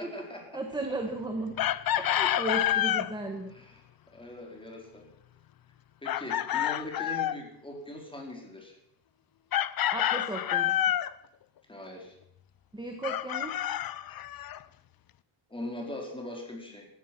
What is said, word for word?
Hatırladım onu. O espri güzeldi. Aynen yarasa. Peki dünyadaki en büyük okyanus hangisidir? Atlas Okyanusu. Hayır. Büyük okyanus? Onun adı aslında başka bir şey.